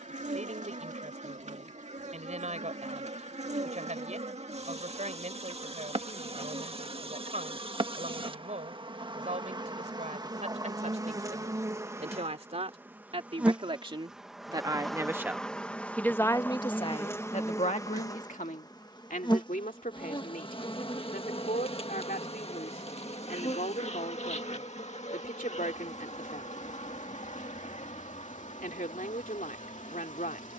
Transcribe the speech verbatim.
exceedingly interesting to me, and then I got the hint, which I have yet, of referring mentally to her opinion elementals of that kind, along with many more, resolving to describe such and such things to him, until I start at the recollection that I never shall. He desires me to say that the bridegroom is coming, and that we must prepare to meet him, that the cords are about to be loosed, and the golden bowl broken, the pitcher broken at the fountain, and her language alike run right